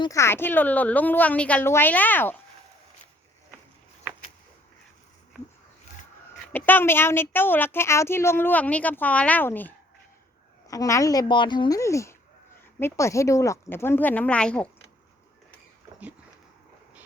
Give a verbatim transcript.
ขายที่หล่นหล่นล่วงล่วงนี่ก็รวยแล้วไม่ต้องไปเอาในตู้แล้วแค่เอาที่ล่วงล่วงนี่ก็พอแล้วนี่ทั้งนั้นเลยบอลทั้งนั้นเลยไม่เปิดให้ดูหรอกเดี๋ยวเพื่อนเพื่อนน้ำลายหก